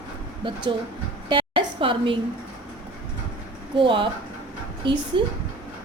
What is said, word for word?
बच्चों terrace farming को आप इस